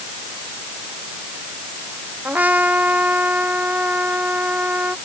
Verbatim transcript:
(no speech)